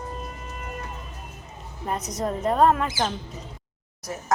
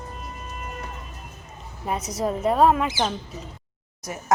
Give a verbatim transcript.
গাছে জল দেওয়া আমার কমপ্লিট।